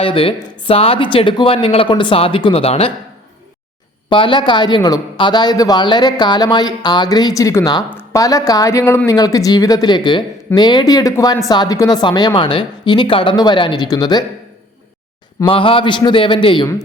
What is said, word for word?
അതായത് സാധിച്ചെടുക്കുവാൻ നിങ്ങളെ കൊണ്ട് സാധിക്കുന്നതാണ്. പല കാര്യങ്ങളും, അതായത് വളരെ കാലമായി ആഗ്രഹിച്ചിരിക്കുന്ന പല കാര്യങ്ങളും നിങ്ങൾക്ക് ജീവിതത്തിലേക്ക് നേടിയെടുക്കുവാൻ സാധിക്കുന്ന സമയമാണ് ഇനി കടന്നു വരാനിരിക്കുന്നത്. മഹാവിഷ്ണുദേവന്റെയും